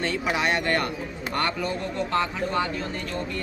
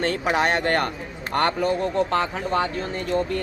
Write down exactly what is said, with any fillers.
नहीं पढ़ाया गया। आप लोगों को पाखंडवादियों ने जो भी